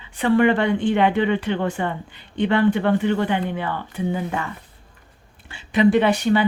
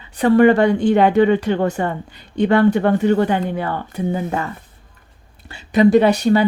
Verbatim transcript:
선물로 받은 이 라디오를 틀고선 이방저방 들고 다니며 듣는다. 변비가 심한